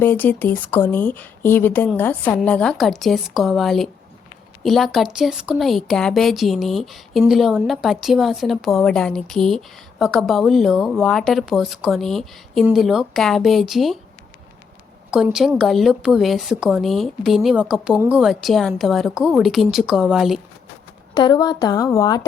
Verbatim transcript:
Page తీసుకొని ఈ విధంగా సన్నగా కట్ చేసుకోవాలి. ఇలా కట్ చేసుకున్న ఈ క్యాబేజీని ఇందులో ఉన్న పచ్చివాసన పోవడానికి ఒక బౌల్లో వాటర్ పోసుకొని ఇందులో క్యాబేజీ కొంచెం గల్లుప్పు వేసుకొని దీన్ని ఒక పొంగు వచ్చే అంతవరకు ఉడికించుకోవాలి. తరువాత వాటర్